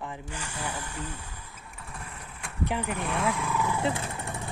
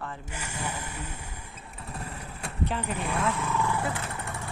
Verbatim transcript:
Army है अभी, क्या करें यार।